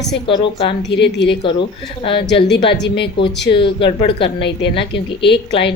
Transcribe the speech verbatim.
से करो काम, धीरे धीरे करो, जल्दीबाजी में कुछ गड़बड़ कर नहीं देना, क्योंकि एक क्लाइंट